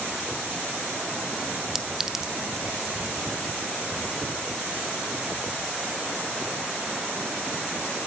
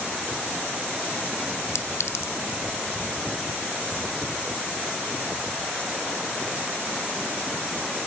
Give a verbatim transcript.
(no speech)